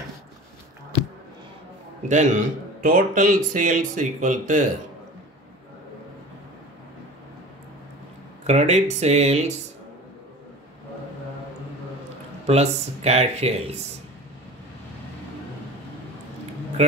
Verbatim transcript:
Then total sales equal to credit sales plus cash sales.